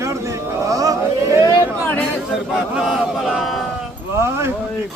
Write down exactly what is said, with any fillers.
ਚੜ੍ਹਦੀ ਕਲਾ ਏ ਭਾਣੇ ਸਰਬੱਤਾ ਭਲਾ ਵਾਹਿਗੁਰੂ।